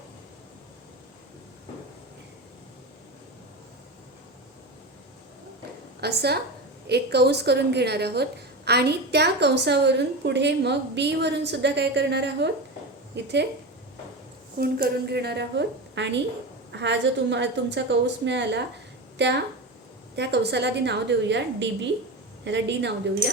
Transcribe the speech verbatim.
असा एक कंस करून घेणार आहोत आणि त्या कंसावरून पुढे मग बी वरून सुद्धा काय करणार आहोत, इथे खूण करून घेणार आहोत आणि हा जो तुम्हाला तुमचा कंस मिळाला त्या त्या कंसाला आधी नाव देऊया डी बी, याला डी नाव देऊया.